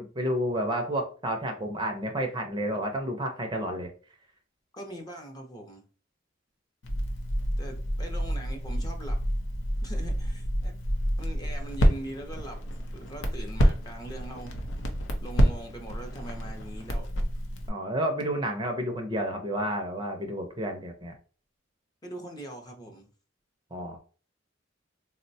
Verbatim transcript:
ไปดูแบบว่าพวกซาวด์แทร็กผมอ่านไม่ค่อยทันเลยแบบว่าต้องดูภาคไทยตลอดเลย ก็มีบ้างครับผม แต่ไปโรงหนังนี่ผมชอบหลับ มันแอร์มันเย็นดีแล้วก็หลับแล้วก็ตื่นมากลางเรื่องเอาลงงงไปหมดแล้วทำไมมาอย่างนี้แล้ว อ๋อแล้วไปดูหนังเราไปดูคนเดียวเหรอครับหรือว่าแบบว่าไปดูกับเพื่อนแบบเนี้ยไปดูคนเดียวครับผมอ๋อ